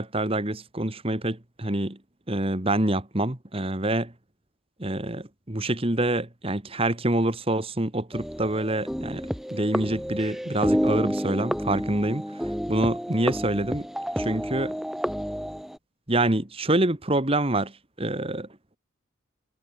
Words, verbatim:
saatlerde agresif konuşmayı pek hani e, ben yapmam. E, ve e, bu şekilde yani her kim olursa olsun oturup da böyle yani değmeyecek biri birazcık ağır bir söylem, farkındayım. Bunu niye söyledim? Çünkü yani şöyle bir problem var. E,